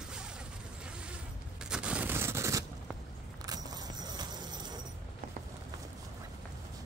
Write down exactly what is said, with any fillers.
(no speech)